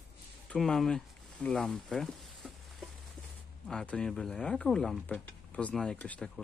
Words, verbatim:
Tu mamy lampę. Ale to nie byle jaką lampę. Poznaje ktoś taką